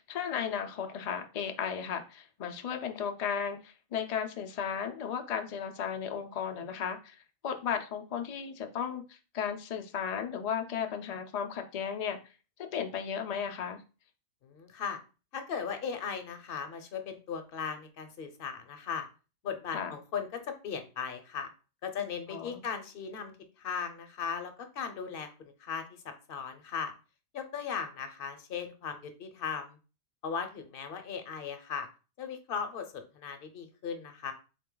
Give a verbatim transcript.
ถ้าในอนาคตนะคะ เอ ไอ ค่ะมาช่วยเป็นตัวกลางในการสื่อสารหรือว่าการเจรจาในองค์กรนะนะคะบทบาทของคนที่จะต้องการสื่อสารหรือว่าแก้ปัญหาความขัดแย้งเนี่ยจะเปลี่ยนไปเยอะไหมอะคะอืมค่ะถ้าเกิดว่าเอไอนะคะมาช่วยเป็นตัวกลางในการสื่อสารนะคะบทบาทของค่ะคนก็จะเปลี่ยนไปค่ะก็จะเน้นไปอ๋อที่การชี้นำทิศทางนะคะแล้วก็การดูแลคุณค่าที่ซับซ้อนค่ะยกตัวอย่างนะคะเช่นความยุติธรรมเพราะว่าถึงแม้ว่า เอ ไอ อไออะค่ะจะวิเคราะห์บทสนทนาได้ดีขึ้นนะคะ